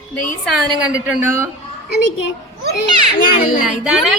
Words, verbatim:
ഈ സാധനം കണ്ടിട്ടുണ്ടോ? അല്ല, ഇതാണ്